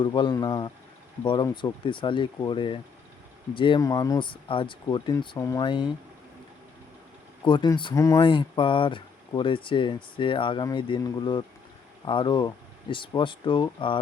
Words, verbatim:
দুর্বল না বরং শক্তিশালী করে। যে মানুষ আজ কঠিন সময় কঠিন সময় পার করেছে সে আগামী দিনগুলো আরও স্পষ্ট আর